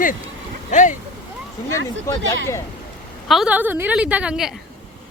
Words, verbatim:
ಹೌದು ಹೌದು ನೀರಲ್ಲಿ ಇದ್ದಾಗ ಹಂಗೆ